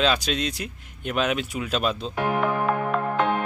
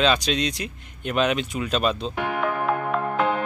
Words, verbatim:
আঁচড়ে দিয়েছি। এবার আমি চুলটা বাঁধবো।